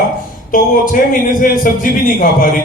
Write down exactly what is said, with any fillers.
तो वो छह महीने से सब्जी भी नहीं खा पा रही।